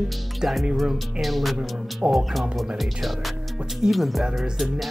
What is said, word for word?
dining room and living room all complement each other. What's even better is the